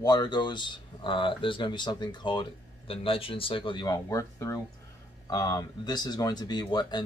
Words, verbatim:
water goes, uh, there's going to be something called the nitrogen cycle that you want to work through. Um, this is going to be what ends